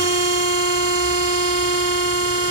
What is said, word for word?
(no speech)